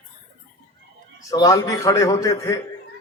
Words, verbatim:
सवाल भी खड़े होते थे